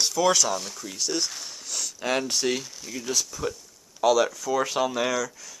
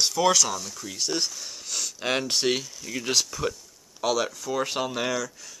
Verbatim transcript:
force on the creases. And see, you can just put all that force on there,